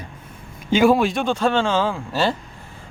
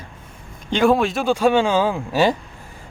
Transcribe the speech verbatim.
이거 뭐 이 정도 타면은 에?